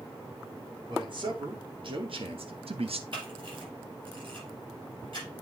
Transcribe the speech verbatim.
But at supper, Joe chanced to be...